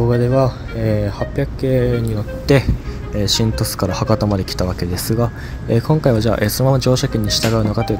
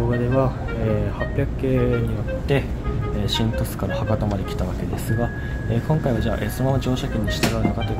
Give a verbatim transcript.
動画では、えー、はっぴゃく系に乗って、えー、新鳥栖から博多まで来たわけですが、えー、今回はじゃあ、えー、そのまま乗車券に従うのかという